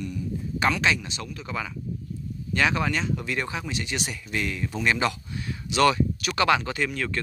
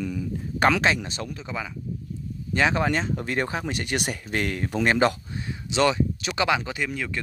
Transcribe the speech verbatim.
cắm cành là sống thôi các bạn ạ. Nhá các bạn nhé. Ở video khác mình sẽ chia sẻ về vùng ném đỏ. Rồi, chúc các bạn có thêm nhiều kiến